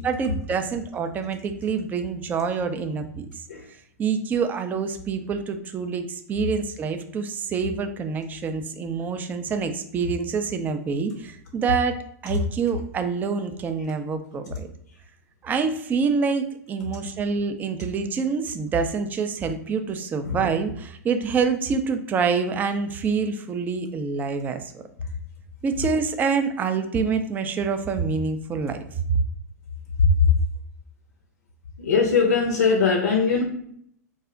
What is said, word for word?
but it doesn't automatically bring joy or inner peace. E Q allows people to truly experience life, to savor connections, emotions, and experiences in a way that I Q alone can never provide. I feel like emotional intelligence doesn't just help you to survive, it helps you to thrive and feel fully alive as well, which is an ultimate measure of a meaningful life. Yes, you can say that, and you know,